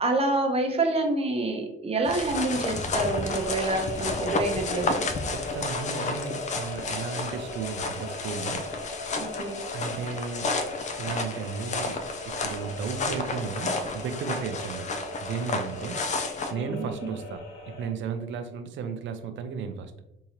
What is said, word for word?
అలా వైఫల్యాన్ని ఎలా హ్యాండిల్ చేస్తారు మీరు ఒకవేళ మీకు ఎదురైనట్లయితే? ఎలాగంటే స్కూల్ స్కూల్‌లో ఓకే. అంటే ఎలా అంటే అండి, ఇప్పుడు డౌట్ లేకుండా బెట్ కొట్టేయొచ్చనమాట. దేని మీద అంటే నేను ఫస్ట్ ఓకే. వస్తా. ఇప్పుడు నేను సెవెంత్ క్లాస్‌లో ఉంటే సెవెంత్ క్లాస్ మొత్తానికి నేను ఫస్ట్.